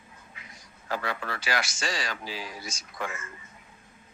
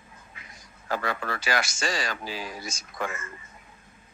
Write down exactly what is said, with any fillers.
আপনার পণ্যটি আসছে, আপনি রিসিভ করেন।